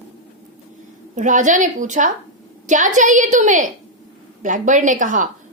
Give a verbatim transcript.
राजा ने पूछा, क्या चाहिए तुम्हें? ब्लैकबर्ड ने कहा,